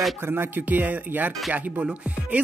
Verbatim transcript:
करना, क्योंकि यार क्या ही बोलूं।